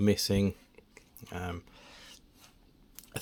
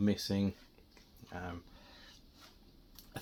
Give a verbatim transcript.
missing. Um, I